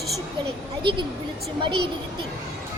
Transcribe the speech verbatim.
ശിശുക്കളെ അരികിൽ വിളിച്ച് മടിയിലിരുത്തി